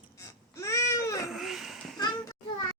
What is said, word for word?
Mama.